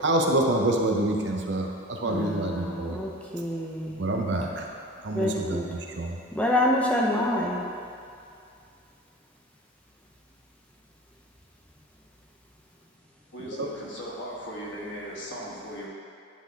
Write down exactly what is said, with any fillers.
I also lost my voice over the weekend, so that's why I really like it. Okay. But I'm back. I'm also back and strong. But I know she's mine. We was looking so hard for you, they made a song for you.